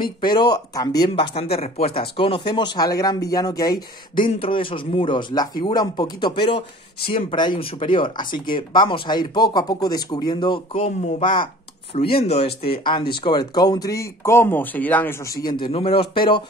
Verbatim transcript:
pero también bastantes respuestas. Conocemos al gran villano que hay dentro de esos muros, la figura un poquito, pero siempre hay un superior, así que vamos a ir poco a poco descubriendo cómo va fluyendo este Undiscovered Country, cómo seguirán esos siguientes números, pero